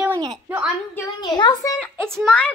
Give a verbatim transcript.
Doing it. No, I'm doing it. Nelson, it's my